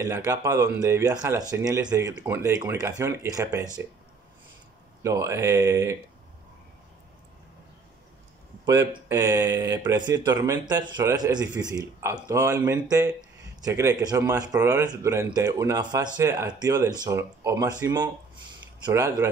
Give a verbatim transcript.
en la capa donde viajan las señales de, de comunicación y G P S. Luego, eh, puede eh, predecir tormentas solares es difícil. Actualmente se cree que son más probables durante una fase activa del Sol o máximo solar durante